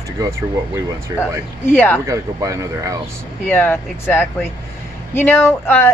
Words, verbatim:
to go through what we went through. Uh, like, yeah. We got to go buy another house. Yeah, exactly. You know, uh,